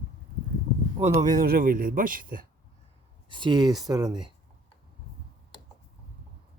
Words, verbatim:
Воно він вже виліз, бачите? З цієї сторони.